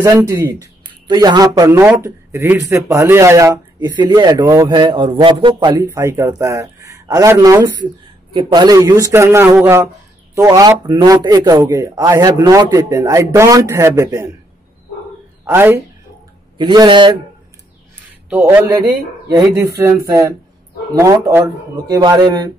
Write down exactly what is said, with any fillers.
Doesn't read, तो यहाँ पर नॉट रीड से पहले आया इसीलिए एडवर्ब है और वर्ब को क्वालिफाई करता है। अगर नाउन्स के पहले यूज करना होगा तो आप नॉट ए कहोगे, I have not a pen, I don't have a pen. I clear है? तो ऑलरेडी यही डिफरेंस है नॉट और के बारे में।